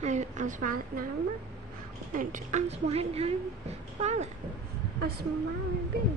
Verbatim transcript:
I was Violet now, and I was white now, Violet. I was smiling big.